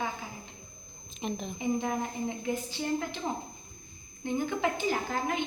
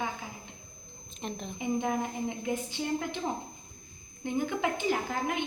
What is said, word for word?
ആക്കാനുണ്ട്. എന്താ എന്താണ് എന്ന് ഗസ് ചെയ്യാൻ പറ്റുമോ? നിങ്ങൾക്ക് പറ്റില്ല, കാരണം